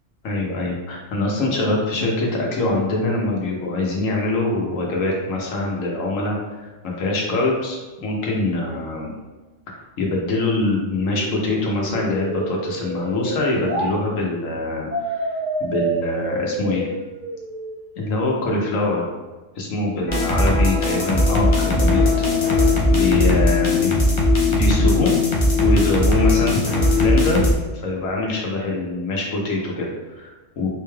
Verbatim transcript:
أيوه، أيوه. أنا أصلًا شغّال في شركة أكل، وعندنا لمّا بيبقوا عايزين يعملوا وجبات مثلًا للعُملا ما فيهاش carbs، ممكن آمم يبدّلوا الmashed potato مثلًا اللي هي البطاطس المهروسة، يبدّلوها بال بال اسمه إيه؟ اللي هو الcauliflower، اسمه بالعربي تقريبًا آه كرنبيط. بي بي بيسلقوه ويضربوه مثلًا في الblender، فيبقى عامل شبه الmashed potato كده. و